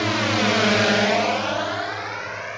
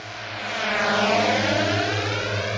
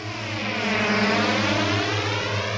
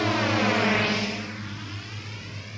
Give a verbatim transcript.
(no speech)